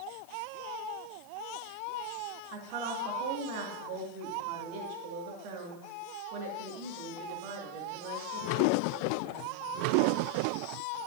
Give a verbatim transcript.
I cut off the whole mass of old wheat about an inch below the crown, when it can easily be divided into nice little